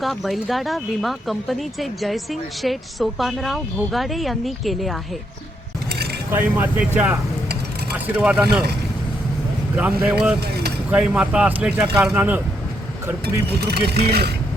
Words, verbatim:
तालुका बैलगाडा विमा कंपनीचे जयसिंग शेठ सोपानराव भोगाडे यांनी केले आहे। तुकाई मातेच्या आशीर्वादानं ग्रामदैवत तुकाई माता असल्याच्या कारणानं खरपुडी बुद्रुक येथील